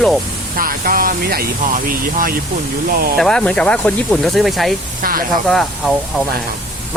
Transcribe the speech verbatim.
โรปใช่ก็มีหลายยี่ห้อมียี่ห้อญี่ปุ่นยุโรปแต่ว่าเหมือนกับว่าคนญี่ปุ่นเขาซื้อไปใช้แล้วเขาก็เอาเอามา